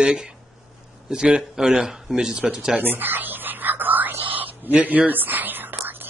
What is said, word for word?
Big. It's good. Oh no, the midget's about to attack me. It's not even recorded. Yeah, you're. It's not even